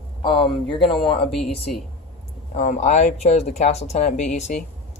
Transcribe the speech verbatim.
um, you're going to want a B E C. Um, I chose the Castle Tenant B E C.